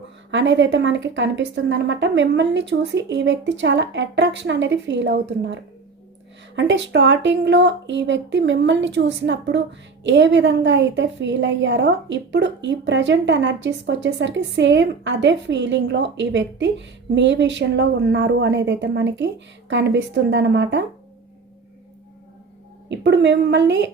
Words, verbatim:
అనేది అయితే మనకి కనిపిస్తుంది అనమాట. మిమ్మల్ని చూసి ఈ వ్యక్తి చాలా అట్రాక్షన్ అనేది ఫీల్ అవుతున్నారు. అంటే స్టార్టింగ్లో ఈ వ్యక్తి మిమ్మల్ని చూసినప్పుడు ఏ విధంగా అయితే ఫీల్ అయ్యారో ఇప్పుడు ఈ ప్రజెంట్ ఎనర్జీస్కి వచ్చేసరికి సేమ్ అదే ఫీలింగ్లో ఈ వ్యక్తి మీ విషయంలో ఉన్నారు అనేది అయితే మనకి కనిపిస్తుంది అనమాట. ఇప్పుడు మిమ్మల్ని